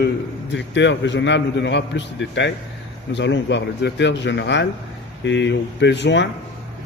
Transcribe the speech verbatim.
Le directeur régional nous donnera plus de détails. Nous allons voir le directeur général et au besoin